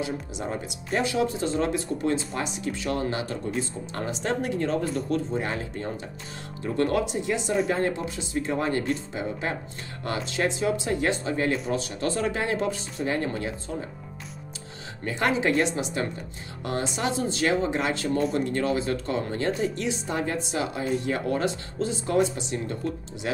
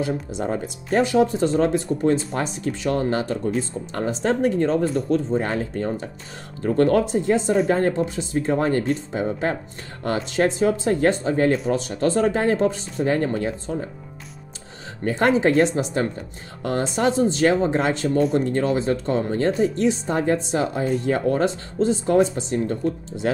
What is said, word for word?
можемо заробити. Pierwszy opcja to zrobić kupując pasiki psio na targowisku, a następnie generować dochód w realnych pieniądzach. Drugą opcją jest zarabianie poprzez wygrywanie bitw w PvP. A trzecia opcja jest o wiele prostsza, to zarabianie poprzez stawianie monet Sony. Mechanika jest następna. Sadząc drzewo, gracze mogą generować dodatkowe monety i stawiać je oraz uzyskiwać pasywny dochód.